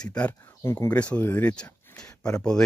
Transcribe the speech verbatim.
necesitar un Congreso de derecha para poder